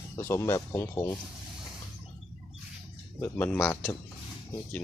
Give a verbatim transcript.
ผสมแบบผงๆแบบมันหมาดครับให้กิน